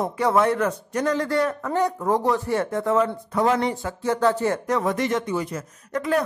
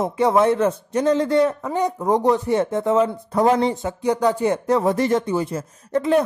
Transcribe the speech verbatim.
કે વાયરસ, જેને લીધે અનેક રોગો છે તે થવાની શક્યતા છે તે વધી જતી હોય છે. એટલે